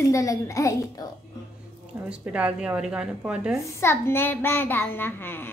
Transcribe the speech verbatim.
गंदा लग रहा है ये तो। अब इस पे डाल दिया ऑरिगानो पाउडर। सबने में डालना है।